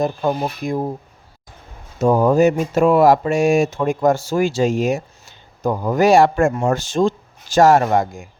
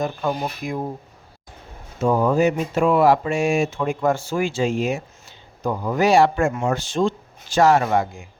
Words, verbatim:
સરખું મૂક્યું. તો હવે મિત્રો આપણે થોડીક વાર સૂઈ જઈએ. તો હવે આપણે મળશું ચાર વાગે.